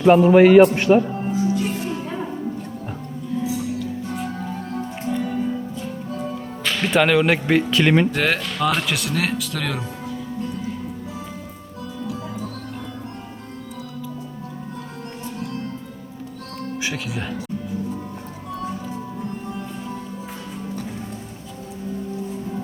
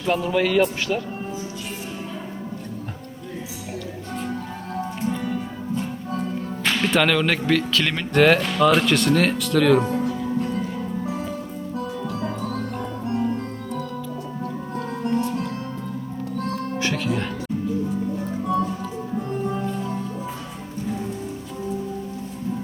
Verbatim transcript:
Işıklandırmayı iyi yapmışlar. Bir tane örnek bir kilimin de tarihçesini gösteriyorum. Bu şekilde.